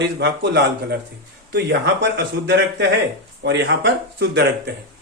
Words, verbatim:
इस भाग को लाल कलर से। तो यहाँ पर अशुद्ध रक्त है और यहाँ पर शुद्ध रक्त है।